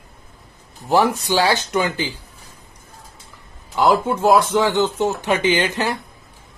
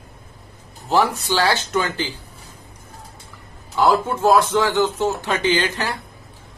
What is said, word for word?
One slash twenty. Output watts जो है दोस्तों थर्टी एट हैं।